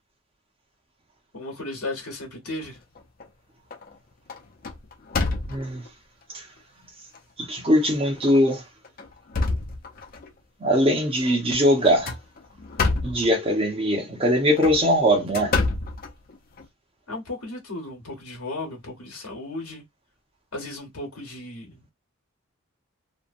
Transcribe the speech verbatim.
Uma curiosidade que eu sempre tive. Hum. Tu que curte muito, além de, de jogar, de academia. Academia pra você é um hobby, não é? É um pouco de tudo. Um pouco de hobby, um pouco de saúde. Às vezes um pouco de